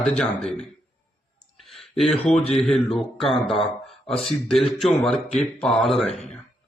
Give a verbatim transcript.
ਜਾਂਦੇ ਨੇ। ਇਹੋ ਜਿਹੇ ਲੋਕਾਂ ਦਾ ਅਸੀਂ ਦਿਲ ਚੋਂ ਵਰ ਕੇ ਪਾਲ ਰਹੇ ਹਾਂ।